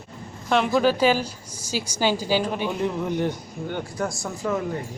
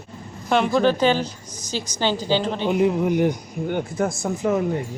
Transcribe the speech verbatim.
পামপুডো তেল six নাইन्टी nine করে। Olive oil কিটা সানফ্লাওয়ার অয়েল